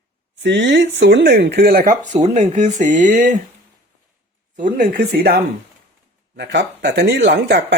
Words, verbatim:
สีศูนย์หนึ่งคืออะไรครับศูนย์หนึ่งคือสีศูนย์หนึ่งคือสีดำนะครับแต่ทีนี้หลังจาก